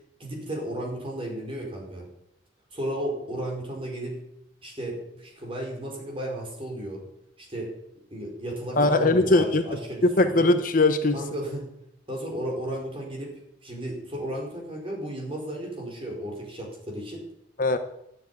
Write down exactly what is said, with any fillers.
Gidip bir tane orangutanla evleniyor ya kanka. Sonra o orangutan da gelip işte bayağı Yılmaz bayağı hasta oluyor. İşte yatalak Ha, falan evet, oluyor evet. aşk, Yat- aşk acısı. Yataklara düşüyor aşk acısı. Kanka daha sonra ora- orangutan gelip şimdi sonra orangutan kanka bu Yılmaz'la önce tanışıyor ortak iş yaptıkları için. He.